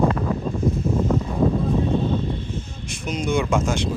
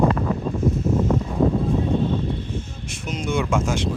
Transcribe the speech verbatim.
সুন্দর বাতাস